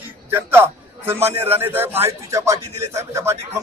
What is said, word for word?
की जनता सन्मान्य राणे साहेब महायुतीच्या पाठी निलेश साहेबांच्या पाठी